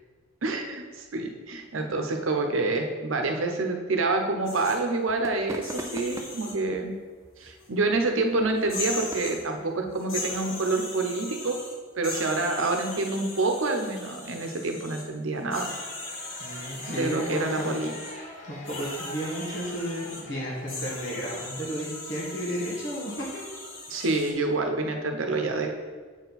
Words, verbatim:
Sí, entonces como que varias veces tiraba como palos igual a eso, sí, como que yo en ese tiempo no entendía porque tampoco es como que tenga un color político, pero si ahora, ahora entiendo un poco, al menos en ese tiempo no entendía nada Mm, de lo Sí, que era la política. tampoco estudié mucho eso de bien entender de grande lo de izquierda y de derecha. Sí, yo igual vine a entenderlo ya después.